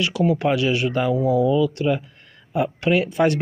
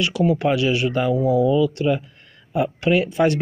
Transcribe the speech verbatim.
como pode ajudar uma ou outra, faz